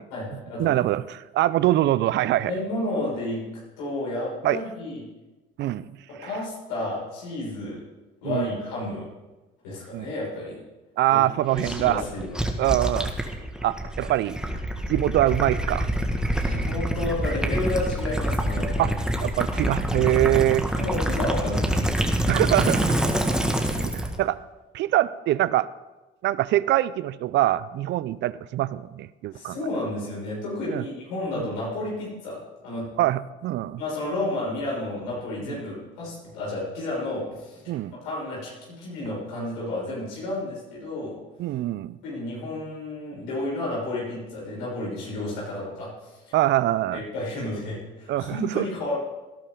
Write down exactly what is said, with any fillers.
なるほど。あ、もうどうぞどうぞ。はいはいはい。食べ物でいくと、やっぱはい。り、うん。まあパスタ、チーズ、ワイン、うん。ハムですかね、やっぱり。お、ああ、その美味しいや辺が。ついの。うん。あ、やっぱり地元はうまいですか？地元はやっぱレベルが違いますね。あ、やっぱ違う。へえ。奥さんは何ですか？なんか、ピザってなんか、なんか世界一の人が日本に行ったりとかしますもんね。よく考そうなんですよね。特えて。うん。に日本だとナポリピッツァ。あの、はい。うん。まあそのローマ、ミラノ、ナポリ全部パスタ、あ、じゃあピザのまあうん。パンのきき生地の感じとかは全部違うんですけど、うん。特に日本で多いのはナポリピッツァで、ナポリで修行した方とかああ、いっぱいいるので、本当に変わっ